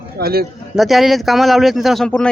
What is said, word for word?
आले ना ते आलेले आहेत, कामाला लावलेत मित्रांनो संपूर्ण